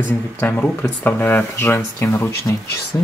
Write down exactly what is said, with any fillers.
Магазин вип тайм точка ру представляет женские наручные часы